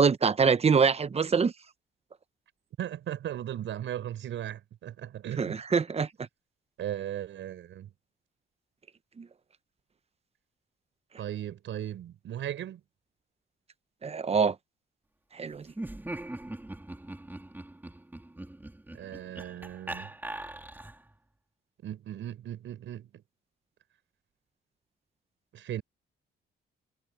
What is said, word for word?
فاضل بتاع تلاتين واحد مثلًا. فاضل بتاع مية وخمسين واحد. آآ طيب، طيب مهاجم؟ آآ آه، حلوة دي. آآ إمم، إمم، إمم، إمم، إمم. فين